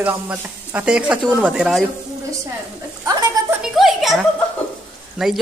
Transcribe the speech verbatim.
गम्मत अते एक सचून बते राजू पूरे शहर में आने का तो नहीं कोई क्या तो नहीं